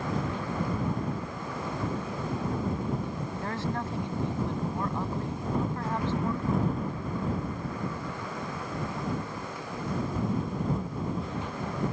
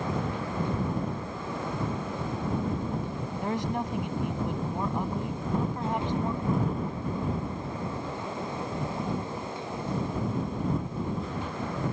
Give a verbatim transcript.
There is nothing in England more ugly, or perhaps more crooked.